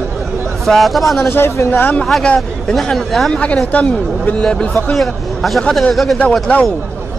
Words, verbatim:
فطبعا انا شايف ان اهم حاجه ان احنا اهم حاجه نهتم بالفقير، عشان خاطر الراجل دوت لو